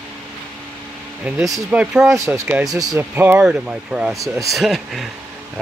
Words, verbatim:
And this is my process, guys. This is a part of my process.